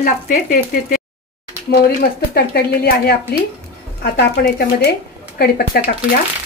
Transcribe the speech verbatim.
लागते, टेस्ट येते। मोहरी मस्त तडतडलेली आहे आपली। आता आपण याच्यामध्ये कढीपत्ता टाकूया।